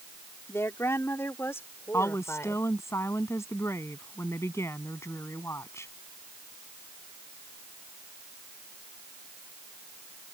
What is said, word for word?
Their grandmother was horrified. All was still and silent as the grave when they began their dreary watch.